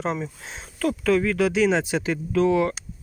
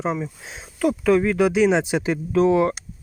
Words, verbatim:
грамів. Тобто від одинадцяти до